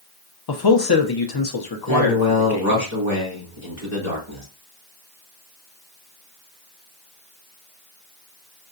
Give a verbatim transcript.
A full set of the utensils required. Manuel rushed away into the darkness.